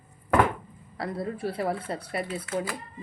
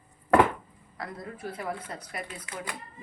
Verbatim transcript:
అందరూ చూసేవాళ్ళు సబ్స్క్రైబ్ చేసుకోండి.